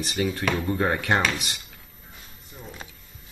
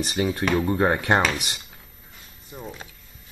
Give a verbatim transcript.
It's linked to your Google accounts. So